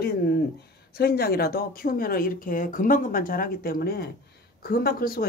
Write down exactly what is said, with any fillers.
어린 서인장이라도 키우면 이렇게 금방금방 자라기 때문에 금방 클 수가